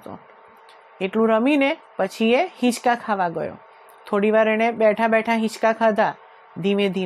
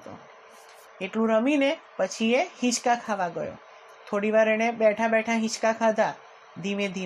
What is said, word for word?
તો એટલું રમીને પછી એ હિંચકા ખાવા ગયો. થોડી વાર એણે બેઠા બેઠા હિંચકા ખાધા. ધીમે ધીમે